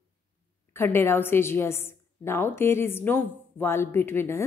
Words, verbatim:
Khanderao says yes. Now there is no wall between us.